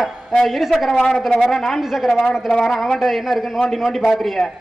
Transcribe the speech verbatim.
இருசக்கர வாகனத்துல வர நான்கு சக்கர வாகனத்துல வர அவன்கிட்ட என்ன இருக்கு நோண்டி நோண்டி பாக்குறீங்க.